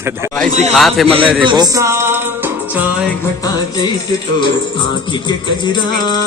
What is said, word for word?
Guys दिखा थे मतलब देखो चाय घटा जैसे तो आँखी के कजरा।